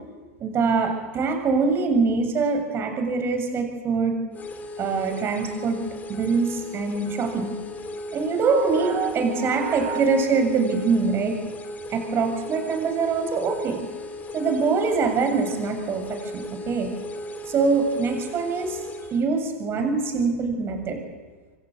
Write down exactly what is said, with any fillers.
The track only major categories like food, uh, transport, bills, and shopping. And you don't need exact accuracy at the beginning, right? Approximate numbers are also okay. So the goal is awareness, not perfection, okay? So next one is use one simple method.